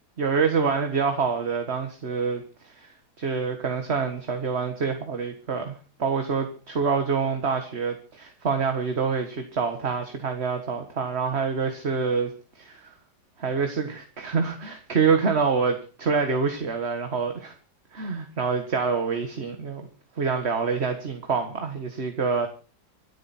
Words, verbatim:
有一个是玩的比较好的，当时就是可能算小学玩的最好的一个，包括说初高中、大学放假回去都会去找他，去他家找他。然后还有一个是，还有一个是 Q Q 看到我出来留学了，然后然后就加了我微信，然后互相聊了一下近况吧，也是一个